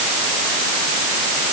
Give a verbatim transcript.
(no speech)